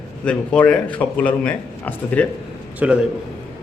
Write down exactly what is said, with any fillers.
যাইব, পরে সবগুলা রুমে আস্তে ধীরে চলে যাইব।